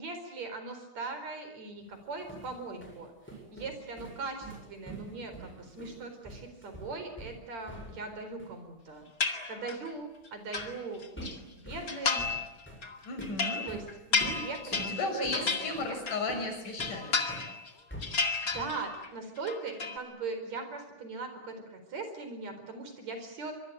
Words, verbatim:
Если оно старое и никакой, в помойку. Если оно качественное, но мне как бы смешно это тащить с собой, это я отдаю кому-то. Отдаю, отдаю бедным. Мгм. То есть То есть у тебя уже есть схема расставания с вещами. Да, настолько, и как бы я просто поняла, какой это процесс для меня, потому что я всё